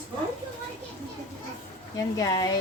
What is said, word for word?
Yan guys.